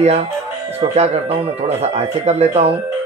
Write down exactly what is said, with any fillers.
इसको क्या करता हूँ मैं थोड़ा सा ऐसे कर लेता हूँ।